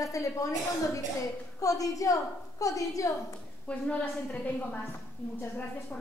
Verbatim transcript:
Se le pone cuando dice, Jodillo, Jodillo. Pues no las entretengo más. Y muchas gracias por